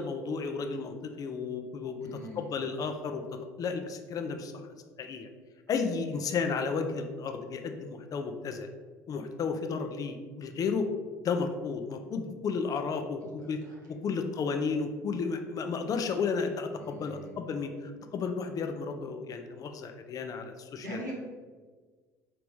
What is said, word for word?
موضوعي وراجل منطقي وب وبتتقبّل الآخر وبتت لأ، بس الكلام ده مش صح صدقيني يعني. أي إنسان على وجه الأرض بيقدّم محتوى مبتذل ومحتوى فيه ضرر ليه ولغيره، ده مرفوض، مرفوض بكل الأعراف وب وكل القوانين وبكل ما ما ما أقدرش أقول أنا أت أتقبّله، أتقبّل مين؟ أتقبّل إن واحد بيعرض مراته يعني لا مؤاخذة عريانة على السوشيال. يعني